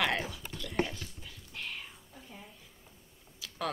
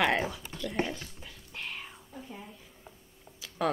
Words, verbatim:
Five. The head. Okay.